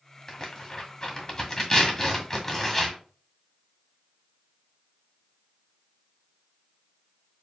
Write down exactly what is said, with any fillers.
(no speech)